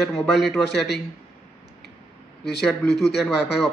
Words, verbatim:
Reset mobile network setting, reset Bluetooth and Wi-Fi